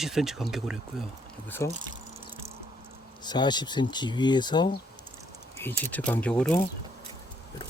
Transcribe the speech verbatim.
사십 센티미터 간격으로 했고요. 여기서 사십 센티미터 위에서 에이치 간격으로 이렇게